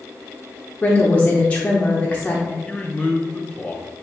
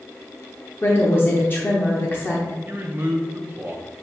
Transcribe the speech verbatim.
Brenda was in a tremor of excitement. He removed the cloth